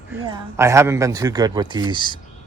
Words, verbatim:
Yeah. I haven't been too good with these